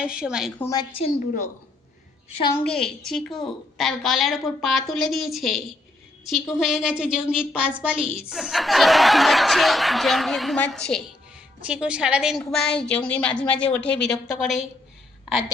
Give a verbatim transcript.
সময় ঘুমাচ্ছেন বুড়ো। সঙ্গে চিকু তার গলার ওপর পা তুলে দিয়েছে। চিকু হয়ে গেছে জঙ্গির পাঁচবালিশ। চিকু ঘুমাচ্ছে, জঙ্গি ঘুমাচ্ছে। চিকু সারাদিন ঘুমায়, জঙ্গি মাঝে মাঝে ওঠে বিরক্ত করে। আর